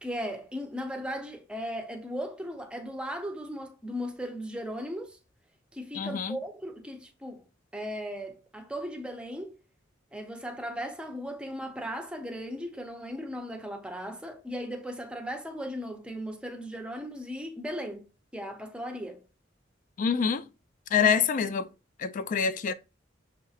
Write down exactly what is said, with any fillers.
que é, na verdade, é, é do outro, é do lado dos, do Mosteiro dos Jerônimos, que fica uhum. no outro, que tipo, é, a Torre de Belém, é, você atravessa a rua, tem uma praça grande, que eu não lembro o nome daquela praça, e aí depois você atravessa a rua de novo, tem o Mosteiro dos Jerônimos e Belém, que é a pastelaria. Uhum. Era essa mesmo, eu, eu procurei aqui